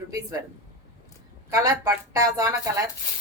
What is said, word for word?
Rupees வருது. Colour பட்டாசான colour,